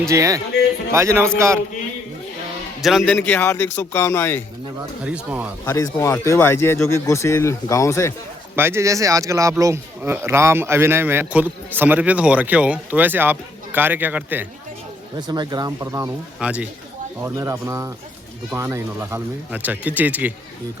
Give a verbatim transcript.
जी हैं भाई जी, नमस्कार। जन्मदिन की हार्दिक शुभकामनाएं। धन्यवाद। हरीश पवार। हरीश पवार तो भाई जी है जो कि गुसील गांव से। भाई जी जैसे आजकल आप लोग राम अभिनय में खुद समर्पित हो रखे हो, तो वैसे आप कार्य क्या करते हैं? वैसे मैं ग्राम प्रधान हूँ। हाँ जी। और मेरा अपना दुकान है इनोला खाल में। अच्छा, किस चीज़ की?